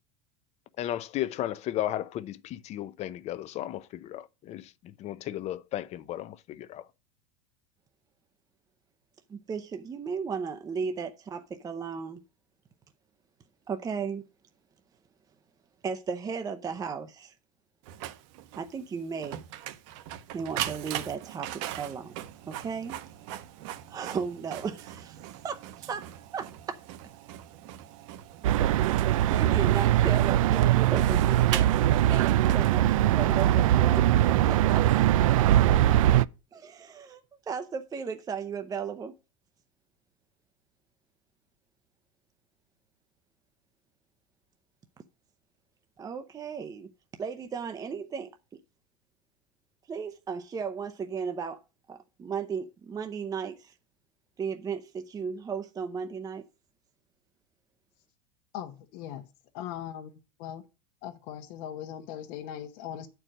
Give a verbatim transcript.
And I'm still trying to figure out how to put this P T O thing together. So I'm gonna figure it out. It's, it's gonna take a little thinking, but I'm gonna figure it out. Bishop, you may want to leave that topic alone. Okay? As the head of the house, I think you may, may want to leave that topic alone. Okay? Oh no. Pastor Felix, are you available? Okay. Lady Dawn, anything? Please uh, share once again about uh, Monday Monday nights, the events that you host on Monday nights. Oh, yes. Um, well, of course, it's always on Thursday nights. I want to